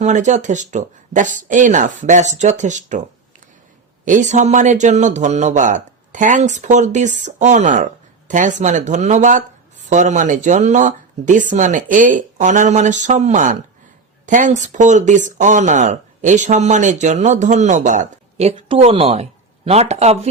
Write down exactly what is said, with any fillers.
মানে যথেষ্ট, that's enough, ব্যাস যথেষ্ট। এই সম্মানের জন্য ধন্যবাদ, thanks for this honour. Thanks মানে ধন্যবাদ, ফর মানে জন্য, দিস মানে এই, অনার মানে সম্মান। থ্যাঙ্কস ফর দিস অনার, এই সম্মানের জন্য ধন্যবাদ। একটুও নয়, নট আ